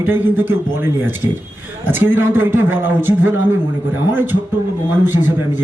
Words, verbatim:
এটাই কিন্তু কেউ বলেনি আজকে আজকে দিন অন্তত ওইটা বলা উচিত বলে আমি মনে করি আমার এই ছোট্ট মানুষ হিসেবে আমি